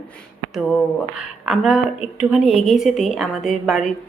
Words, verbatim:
তো আমরা একটুখানি এগিয়ে যেতেই আমাদের বাড়ির